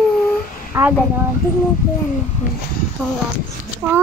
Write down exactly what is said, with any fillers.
Ah, gano'n. Tignan ko yan.